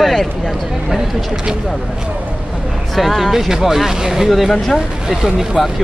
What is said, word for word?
Qual è il fidanzamento? Ma detto c'è il fidanzato. Senti, invece poi vi dovete mangiare e torni qua.